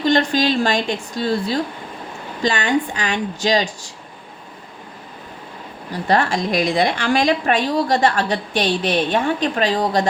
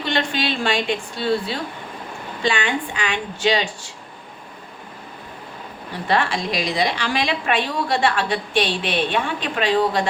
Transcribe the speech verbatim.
particular field might exclusive plans and judge ಅಂತ ಅಲ್ಲಿ ಹೇಳಿದ್ದಾರೆ. ಆಮೇಲೆ ಪ್ರಯೋಗದ ಅಗತ್ಯ ಇದೆ. ಯಾಕೆ ಪ್ರಯೋಗದ